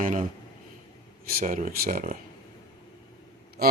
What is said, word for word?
et cetera, et cetera.